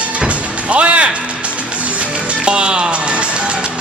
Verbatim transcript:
好耶！哇，